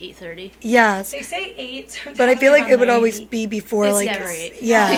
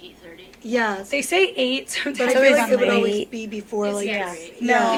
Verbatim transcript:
eight thirty. Yeah. They say eight. So but I feel like it would eight. always be before it's like, never eight. yeah.